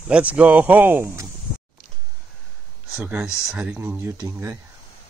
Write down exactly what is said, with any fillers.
Let's go home. So guys, hari ini new tinggal